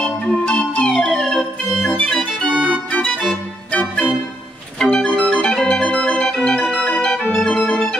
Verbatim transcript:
(no speech)